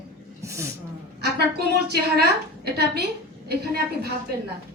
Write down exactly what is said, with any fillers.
আপনার কোমল চেহারা, এটা আপনি এখানে আপনি ভাববেন না।